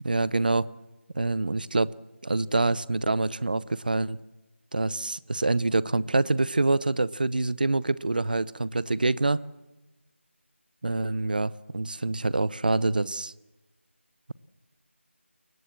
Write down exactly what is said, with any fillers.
Ja, genau. Ähm, und ich glaube, also da ist mir damals schon aufgefallen, dass es entweder komplette Befürworter da- für diese Demo gibt oder halt komplette Gegner. Ähm, ja, und das finde ich halt auch schade, dass